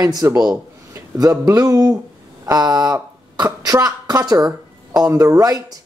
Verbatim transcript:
The blue uh, track cutter on the right